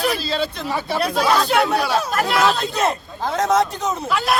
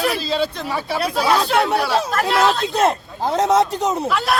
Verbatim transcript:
അവരെ മാറ്റിക്കോ.